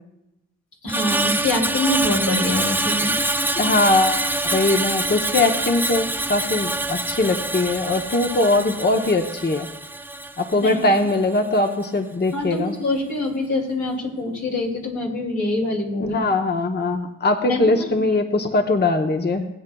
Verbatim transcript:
हाँ, उसकी एक्टिंग भी बहुत बढ़िया है वैसे भी। हाँ, वही ना, तो उसकी एक्टिंग तो काफी अच्छी लगती है, और टू तो और और भी अच्छी है। आपको अगर मैं टाइम मिलेगा तो आप उसे हाँ, तो देखिएगा। मैं सोच रही हूँ अभी, जैसे मैं आपसे पूछ ही रही थी तो मैं अभी यही वाली मूवी। हाँ हाँ हाँ हाँ, आप एक वैसे ना, लिस्ट में ये पुष्पा टू डाल दीजिए।